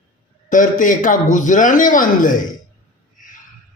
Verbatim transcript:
तर ते एका गुजराने बांधलंय.